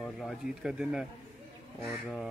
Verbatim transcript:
और आज ईद का दिन है और